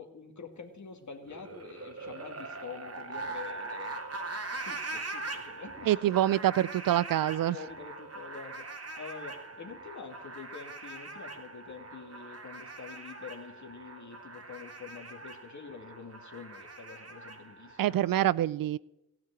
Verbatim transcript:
un croccantino sbagliato e c'ha mal di stomaco, E ti vomita per tutta la casa. Ah, vabbè. E non ti manca quei tempi, non ti mancano quei tempi quando stavi lì, c'erano i fienili e ti portavano il formaggio fresco? Cioè io la vedo come un sogno questa cosa, una cosa bellissima. Eh, per me era belli